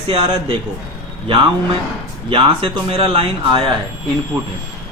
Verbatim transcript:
से आ रहा है, देखो यहाँ हूं मैं, यहाँ से तो मेरा लाइन आया है, इनपुट है,